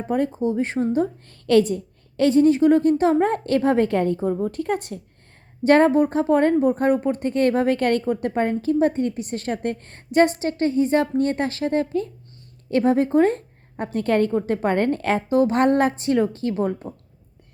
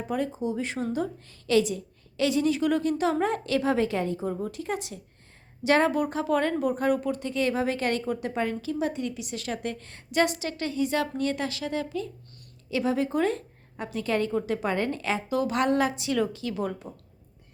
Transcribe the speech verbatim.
পরে খুবই সুন্দর। এই যে এই জিনিসগুলো কিন্তু আমরা এভাবে ক্যারি করব, ঠিক আছে? যারা বোরখা পরেন বোরখার উপর থেকে এভাবে ক্যারি করতে পারেন, কিংবা থ্রি পিসের সাথে জাস্ট একটা হিজাব নিয়ে তার সাথে আপনি এভাবে করে আপনি ক্যারি করতে পারেন। এত ভাল লাগছিল কি বলবো।